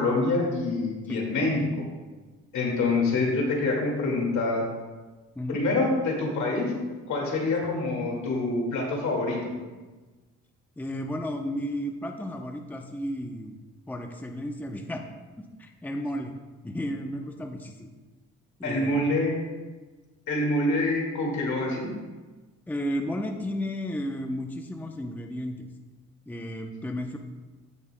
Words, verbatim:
Colombia y, y en México. Entonces yo te quería como preguntar, Ujú. primero, de tu país, ¿cuál sería como tu plato favorito? Eh, bueno, mi plato favorito así por excelencia, diría, el mole. Y me gusta muchísimo. El Y mole, el mole con qué lo hacen. el mole tiene eh, muchísimos ingredientes. Eh, te menciono